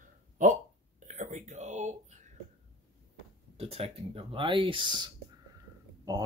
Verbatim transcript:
Oh, there we go. Detecting device.